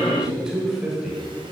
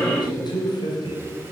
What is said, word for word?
two fifty.